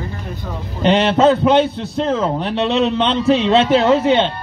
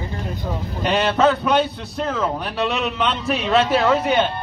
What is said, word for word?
And first place is Cyril and the little Model T right there. Where's he at?